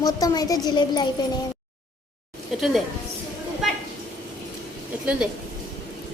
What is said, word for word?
మొత్తం అయితే జిలేబీలు అయిపోయినాయి. ఎట్లుంది? సూపర్. ఎట్లుంది?